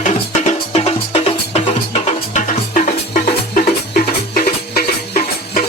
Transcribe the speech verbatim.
(no speech)